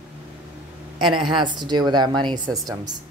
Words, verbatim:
And it has to do with our money systems.